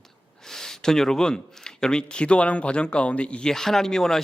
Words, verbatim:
전 여러분, 여러분이 기도하는 과정 가운데 이게 하나님이 원하시는